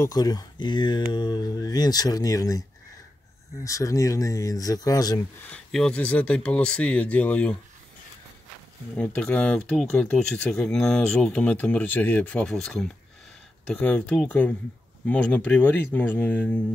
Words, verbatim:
токарю і він шарнірний. Шарнірний він, закажемо. І от із цієї полоси я роблю вот така втулка, точиться як на жовтому этом рычаге фафовському. Така втулка можна приварити, можна